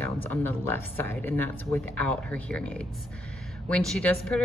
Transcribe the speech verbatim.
sounds on the left side, and that's without her hearing aids. When she does put